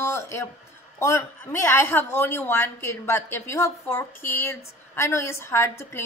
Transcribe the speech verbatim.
if or me, I have only one kid, but if you have four kids, I know it's hard to clean